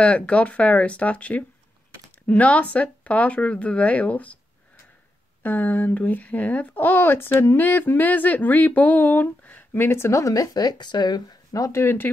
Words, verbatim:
Uh, God Pharaoh statue. Narset, Parter of the Veils. And we have... Oh, it's a Niv Mizzet Reborn. I mean, it's another mythic, so not doing too